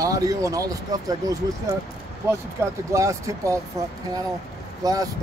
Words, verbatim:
audio and all the stuff that goes with that. Plus, it's got the glass tip out front panel, glass